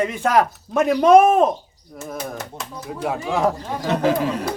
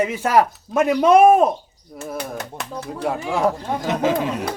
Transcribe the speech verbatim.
วีซ่าไม่ได้โม้เออสุดยอดว่า